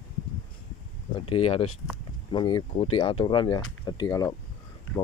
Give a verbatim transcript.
Jadi harus mengikuti aturan ya. Jadi kalau